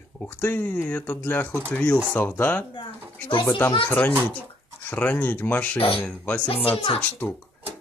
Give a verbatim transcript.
Ух ты, это для Hot Wheels'ов, да? Да. Чтобы там хранить, хранить машины. восемнадцать штук.